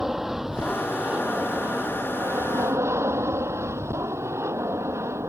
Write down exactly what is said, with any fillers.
(no speech)